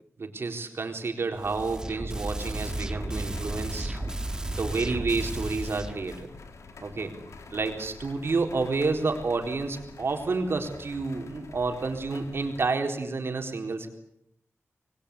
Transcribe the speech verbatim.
which is considered how binge watching has begun to influence the very way stories are created. Okay, like studio awares the audience often consume or consume entire season in a single season,